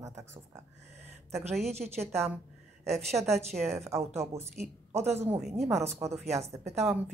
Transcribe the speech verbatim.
taksówka. Także jedziecie tam, wsiadacie w autobus i od razu mówię, nie ma rozkładów jazdy. Pytałam